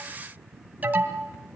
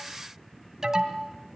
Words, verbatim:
(no speech)